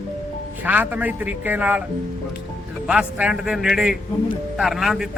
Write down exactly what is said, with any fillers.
ਸ਼ਾਂਤਮਈ ਤਰੀਕੇ ਨਾਲ ਬੱਸ ਸਟੈਂਡ ਦੇ ਨੇੜੇ ਧਰਨਾ ਦਿੱਤਾ।